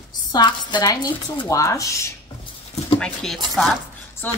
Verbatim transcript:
socks that I need to wash, my Kate socks. So